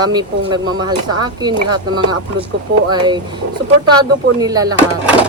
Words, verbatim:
Kami pong nagmamahal sa akin, lahat ng mga upload ko po ay suportado po nila lahat.